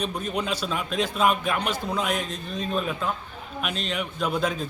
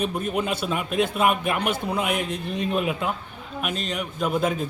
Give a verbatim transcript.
भुरगीं कोण नासतना तरी आसतना हांव ग्रामस्थ म्हणून हांवें युनियन जाता आनी जबाबदारी घेता.